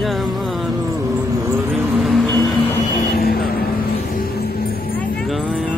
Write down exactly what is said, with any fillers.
मारो